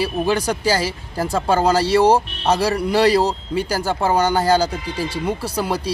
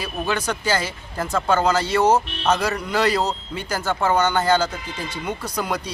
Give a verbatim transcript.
उघड सत्य आहे, त्यांचा परवाना येवो अगर न येवो, मी त्यांचा परवाना नाही आला तर ती त्यांची मूक संमती